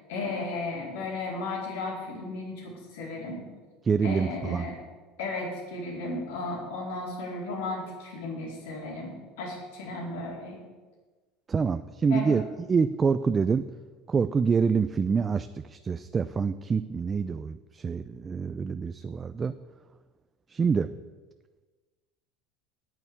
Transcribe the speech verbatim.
Eee, böyle macera filmleri çok severim. Gerilim falan. Eee, evet, gerilim. Aaa, ondan sonra romantik filmleri severim. Aşk içeren böyle. Tamam. Şimdi diye Hem ilk korku dedin. Korku gerilim filmi açtık. İşte Stephen King mi neydi o şey e, öyle birisi vardı. Şimdi